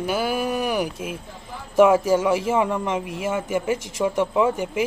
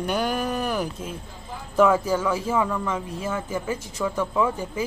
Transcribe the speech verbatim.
nè chị tòa tiền lòi do nó mà vì tiền bé chỉ cho tao bỏ tiền bé